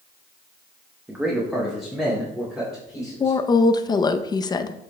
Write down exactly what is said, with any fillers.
The greater part of his men were cut to pieces. Poor old fellow, he said.